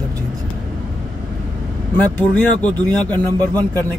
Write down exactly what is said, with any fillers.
मैं पूर्णिया को दुनिया का नंबर वन करने